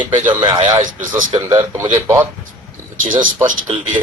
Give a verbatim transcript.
पे जब मैं आया इस बिजनेस के अंदर तो मुझे बहुत चीजें स्पष्ट क्लियर